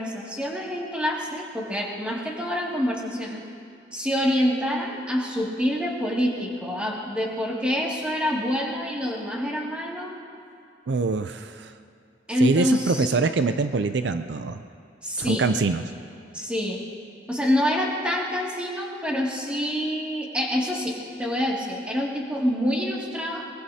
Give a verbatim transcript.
conversaciones en clase, porque más que todo eran conversaciones, se orientaran a su tilde político, a, de por qué eso era bueno y lo demás era malo. Uf. Entonces, sí, de esos profesores que meten política en todo. Sí, son cansinos. Sí. O sea, no era tan cansino, pero sí... Eso sí, te voy a decir, era un tipo muy ilustrado